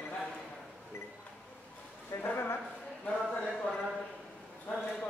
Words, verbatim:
centre में मैं मैं आपका लेफ्ट कॉर्नर सर लेफ्ट